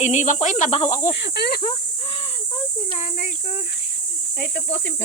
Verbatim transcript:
Iniwan ko eh, mabahaw ako. Ano? Ah, si nanay ko. Ito po, simple.